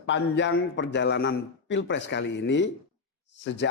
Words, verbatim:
sepanjang perjalanan Pilpres kali ini, sejak